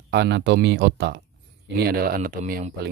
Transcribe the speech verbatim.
anatomi otak. Ini adalah anatomi yang paling